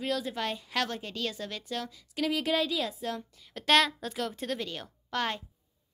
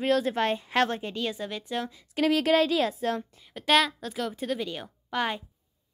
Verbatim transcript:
videos if I have like ideas of it. So it's gonna be a good idea. So with that, let's go to the video. Bye.